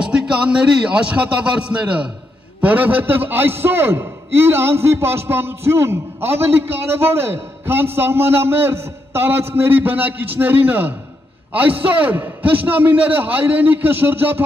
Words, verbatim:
Ոստիկանների աշխատավարձները, որովհետև այսօր իր անձի պաշտպանություն ավելի կարևոր է, քան սահմանամերձ տարածքների բնակիչներինը։ Այսօր թշնամիները հայրենիքը շրջափակում